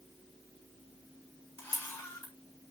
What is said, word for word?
(no speech)